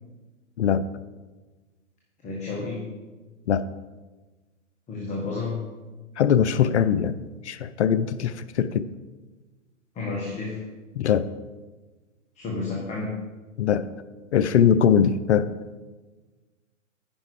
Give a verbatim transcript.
لا. فريد شوقي. لا. وجدي أباظة. حد مشهور قوي يعني، مش محتاج انت تلف كتير كده. عمر الشريف. لا. شكري سرحان. لا. الفيلم كوميدي، ها.